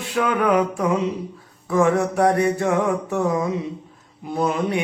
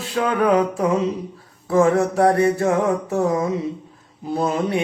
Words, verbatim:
সরতন কর তারে যতন মনে